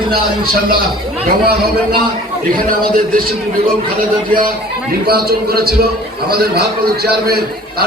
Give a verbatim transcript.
ইনশাআল্লাহ ব্যবহার হবে না। এখানে আমাদের দেশনেত্রী বেগম খালেদা জিয়া নির্বাচন করেছিল আমাদের ভারপ্রাপ্ত চেয়ারম্যান।